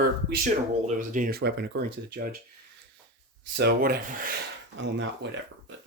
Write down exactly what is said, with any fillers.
We shouldn't have ruled it was a dangerous weapon according to the judge. So whatever. Well, not whatever, but